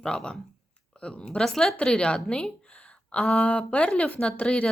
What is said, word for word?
вправа. Браслет трирядний, а перлів на три ряди